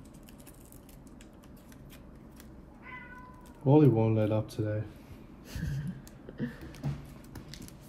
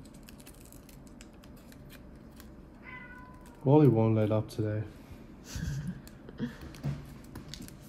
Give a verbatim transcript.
Wally won't let up today.